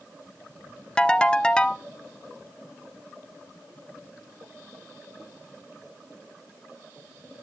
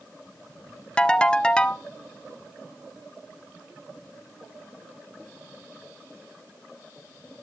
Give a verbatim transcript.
(no speech)